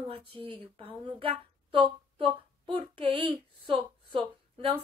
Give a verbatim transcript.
um latir, o pau no gato, porque isso, sou. Então,